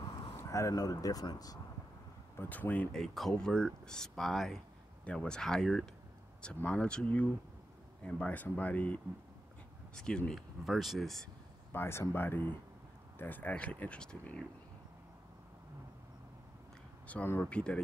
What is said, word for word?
how to know the difference between a covert spy that was hired to monitor you and by somebody, excuse me, versus by somebody that's actually interested in you. So I'm gonna repeat that again.